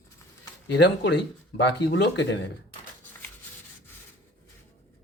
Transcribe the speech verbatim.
এরকম করেই বাকিগুলো কেটে নেবে।